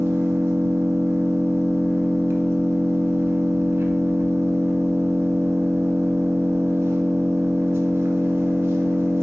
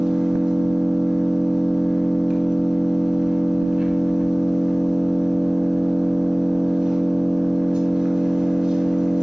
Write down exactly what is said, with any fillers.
(no speech)